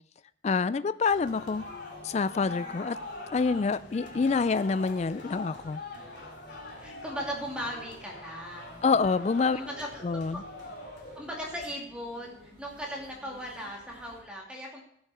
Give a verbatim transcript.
Ah, nagpapaalam ako sa father ko at ayun nga hi hinahayaan naman niya lang ako. Kumbaga bumawi ka lang. Oo, bumawi Kumbaga ako. kumbaga sa ibon, nung ka lang nakawala sa hawla kaya kung